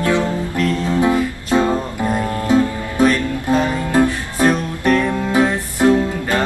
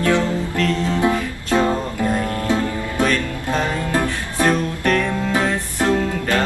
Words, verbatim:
nhau đi cho ngày quên tháng.